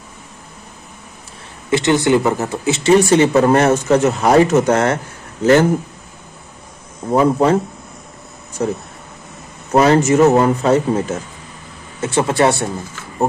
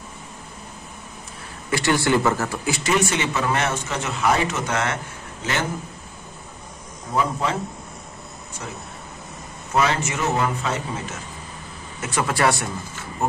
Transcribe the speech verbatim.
Steel sleeper का। तो steel sleeper में उसका जो हाइट होता है length one point sorry point zero one five metre, एक सौ पचास एम एम।